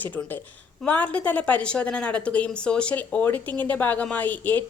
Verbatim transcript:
ിട്ടുണ്ട് ward തല പരിശോധന നടത്തുകയും സോഷ്യൽ ഓഡിറ്റിംഗിന്റെ ഭാഗമായി എ